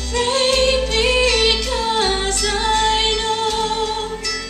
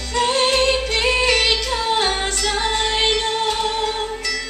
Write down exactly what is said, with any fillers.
Pray because I know